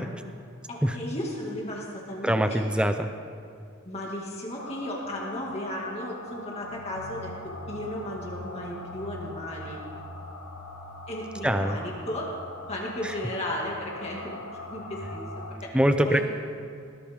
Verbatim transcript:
Eh, e io sono rimasta talmente Traumatizzata. malissimo che io a nove anni ho son tornata a casa e ho detto: "Io non mangerò mai più animali." E il Chiaro. panico, panico generale perché in che senso? Perché Molto pre